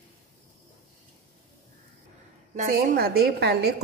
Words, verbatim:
same அதே பேன்லயே